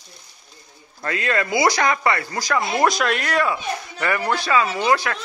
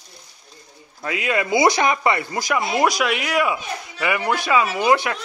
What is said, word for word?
Aí, é murcha, rapaz. Murcha, murcha aí, ó. É murcha, murcha.